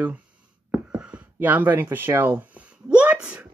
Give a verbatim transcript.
Yeah, I'm voting for Shell. What?